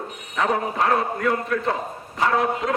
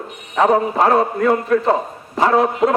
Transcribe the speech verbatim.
এবং ভারত নিয়ন্ত্রিত ভারত